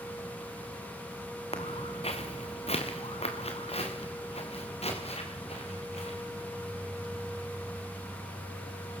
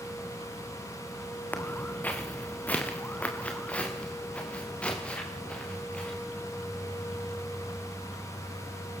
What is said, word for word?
(no speech)